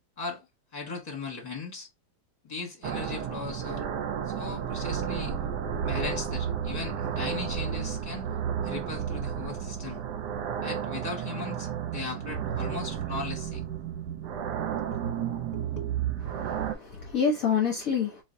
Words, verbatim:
are hydrothermal events. These energy flows are so preciously balanced that even tiny changes can ripple through the whole system. Yet without humans, they operate almost flawlessly. Yes, honestly.